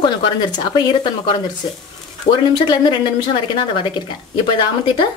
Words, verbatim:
கொஞ்சம் குறைஞ்சிருச்சு. அப்போ ஈரத்தன்மை குறைஞ்சிருச்சு. ஒரு நிமிஷத்துலேருந்து ரெண்டு நிமிஷம் வரைக்கும் தான் அதை வதக்கியிருக்கேன். இப்போ இதை அமுத்திட்டு